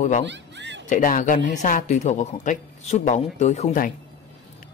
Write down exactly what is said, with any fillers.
Mồi bóng chạy đà gần hay xa tùy thuộc vào khoảng cách sút bóng tới khung thành.